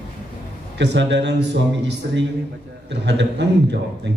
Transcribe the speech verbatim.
kesadaran suami istri terhadap tanggung jawab